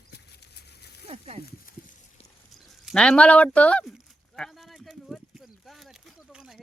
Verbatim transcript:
नाही मला वाटतं